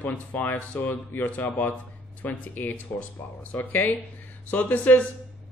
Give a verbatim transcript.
point five, so you're talking about twenty-eight horsepower. Okay, so this is